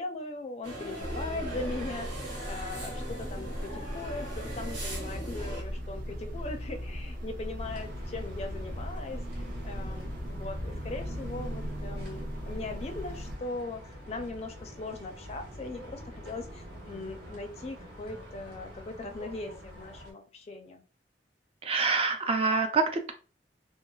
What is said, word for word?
делаю, он переживает за меня, э, что-то там критикует, сам не понимает, э, что он критикует, не понимает, чем я занимаюсь. Э, вот. И, скорее всего, вот, э, мне обидно, что нам немножко сложно общаться, и просто хотелось м, найти какое-то какое-то равновесие в нашем общении. А как ты